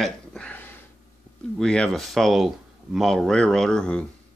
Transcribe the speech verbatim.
We have a fellow model railroader who